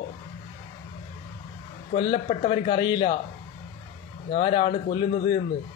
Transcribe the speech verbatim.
കൊല്ലപ്പെട്ടവൻക്കറിയില്ല ആരാണ് കൊല്ലുന്നത് എന്ന്.